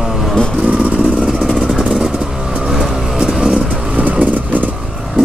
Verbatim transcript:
(no speech)